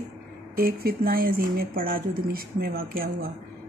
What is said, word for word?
एक फितना अज़ीम एक पड़ा जो दमिश्क में वाक़या हुआ।